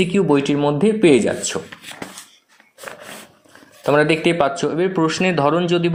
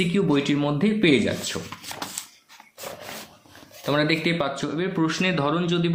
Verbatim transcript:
MCQ বইটির মধ্যে পেয়ে যাচ্ছ। তোমরা দেখতেই পাচ্ছ। এবার প্রশ্নের ধরন যদি